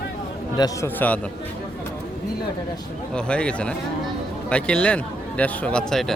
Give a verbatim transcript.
দেড়শো চাঁদ ও হয়ে গেছে না ভাই, কিনলেন দেড়শো বাচ্চা এটা?